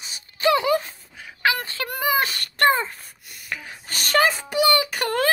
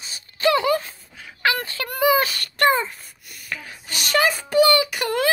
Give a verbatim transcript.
stuff and some more stuff. Chef Blake